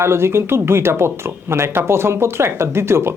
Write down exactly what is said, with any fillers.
Biology কিন্তু দুইটা পত্র, মানে একটা প্রথম পত্র একটা দ্বিতীয় পত্র।